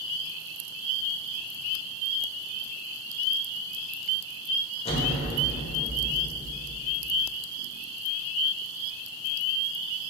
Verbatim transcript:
(no speech)